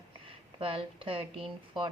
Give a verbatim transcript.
twelve, thirteen, fourteen.